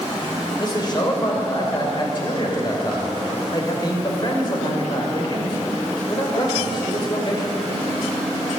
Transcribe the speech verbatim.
This is show about uh, anterior to that time. Like being the friends of mankind. Without reference, this is what they